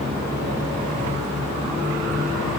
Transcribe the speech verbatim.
(no speech)